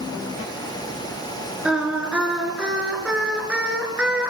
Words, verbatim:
(no speech)